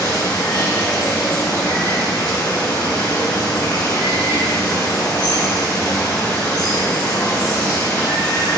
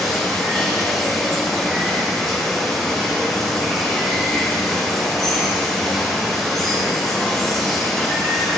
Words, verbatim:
(no speech)